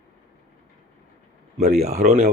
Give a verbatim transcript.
మరి అహరోను